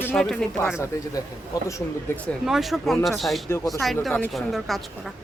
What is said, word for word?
জন্য এটা নিতে পারবেন। এই যে দেখেন কত সুন্দর দেখছেন, নয়শো পঞ্চাশ সাইড দিয়ে কত সুন্দর কাজ করা।